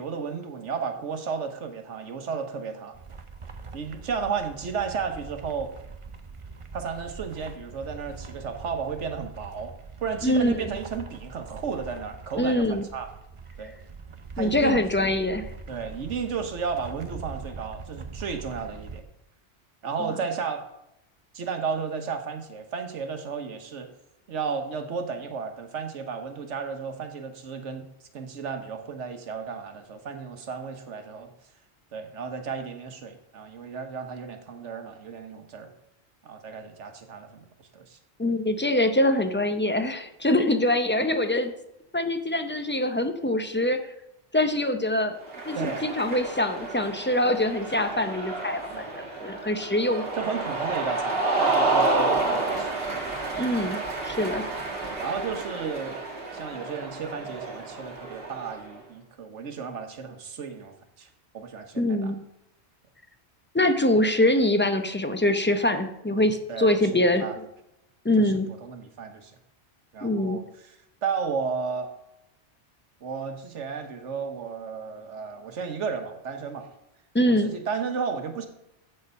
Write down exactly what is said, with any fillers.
油的温度，你要把锅烧的特别烫，油烧的特别烫。你这样的话，你鸡蛋下去之后，它才能瞬间，比如说在那儿起个小泡泡，会变得很薄，不然鸡蛋就变成一层饼，很厚的在那儿，口感就很差。嗯、对，你这个很专业。对，一定就是要把温度放最高，这是最重要的一点。然后再下鸡蛋糕之后再下番茄，番茄的时候也是。要要多等一会儿，等番茄把温度加热之后，番茄的汁跟跟鸡蛋比如混在一起，要干嘛的时候，番茄那种酸味出来之后，对，然后再加一点点水，然后因为让让它有点汤汁儿嘛，有点那种汁儿，然后再开始加其他的什么东西都行。嗯，你这个真的很专业，真的很专业，而且我觉得番茄鸡蛋真的是一个很朴实，但是又觉得就是经常会想想吃，然后觉得很下饭的一个菜，很实用。这很普通的一道菜。嗯。是的，然后就是像有些人切番茄喜欢切的特别大一一颗，我就喜欢把它切的很碎那种番茄，我不喜欢切太大。嗯、那主食你一般都吃什么？就是吃饭，你会做一些别的？嗯，就是普通的米饭就行。然后，嗯、但我我之前比如说我呃，我现在一个人嘛，单身嘛。嗯。自己单身之后我就不